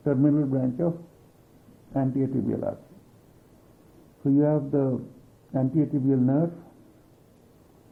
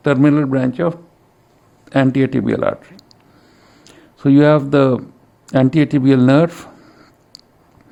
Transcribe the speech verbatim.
terminal branch of anterior tibial artery. So you have the anterior tibial nerve,